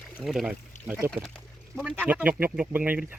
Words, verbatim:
โอ้เดี๋ยวหน่อยหน่อยเติบกันยกยกยกยกเบิ้งไม่ไปดิ